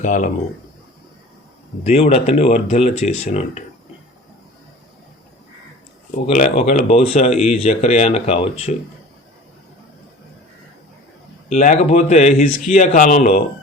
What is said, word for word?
కాలము దేవుడు అతన్ని వర్ధిల్ల చేసిన అంటాడు. ఒకవేళ ఒకవేళ బహుశా ఈ జకర్యాన కావచ్చు, లేకపోతే హిజ్కియా కాలంలో